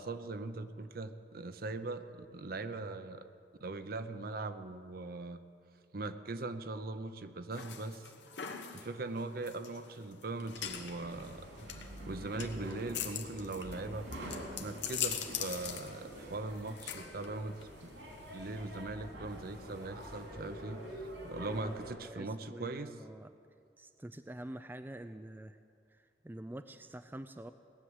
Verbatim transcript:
بالظبط زي ما انت بتقول كده، سايبه اللعيبه لو رجلها في الملعب ومركزه ان شاء الله الماتش يبقى سهل. بس الفكره ان هو جاي قبل ماتش البيراميدز والزمالك بالليل، فممكن لو اللعيبه مركزه في ورا الماتش بتاع بيراميدز بالليل والزمالك بيراميدز هيكسب هيخسر مش عارف ايه، لو ما ركزتش في الماتش كويس. نسيت اهم حاجه ان ان الماتش الساعه خمسة